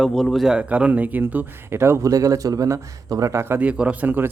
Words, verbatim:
বলবো যে কারণ নেই, কিন্তু এটাও ভুলে গেলে চলবে না। তোমরা টাকা দিয়ে করাপশন করে